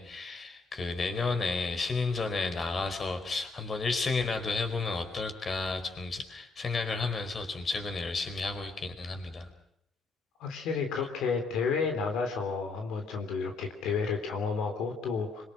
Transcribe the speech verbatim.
그 내년에 신인전에 나가서 한번 일 승이라도 해보면 어떨까 좀 생각을 하면서 좀 최근에 열심히 하고 있기는 합니다. 확실히 그렇게 대회에 나가서 한번 정도 이렇게 대회를 경험하고 또